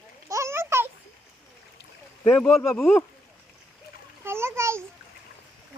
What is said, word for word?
ते बोल बाबू hello guys